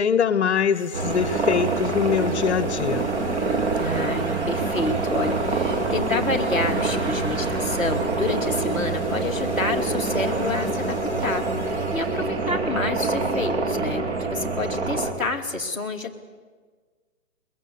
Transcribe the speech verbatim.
ainda mais esses efeitos no meu dia a dia. Ah, perfeito. Olha, tentar variar os tipos de meditação durante a semana pode ajudar o seu cérebro a se adaptar e aproveitar mais os efeitos, né? Porque você pode testar sessões de